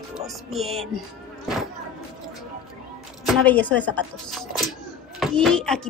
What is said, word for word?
Pues bien. Una belleza de zapatos. Y aquí